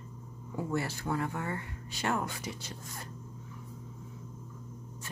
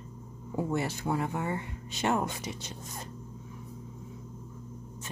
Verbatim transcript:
with one of our shawl stitches.